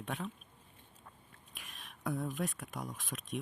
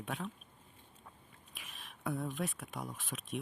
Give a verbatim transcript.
Весь каталог сортів